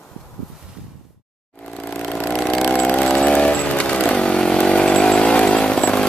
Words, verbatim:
(no speech)